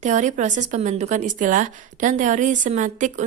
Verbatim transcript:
teori proses pembentukan istilah, dan teori semiotik